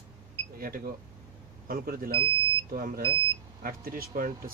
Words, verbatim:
এটাকে অন করে দিলাম। তো আমরা আটত্রিশ পয়েন্ট